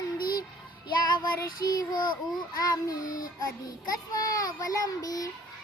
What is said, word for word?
या वर्षी होऊ आम्ही अधिक स्वावलंबी.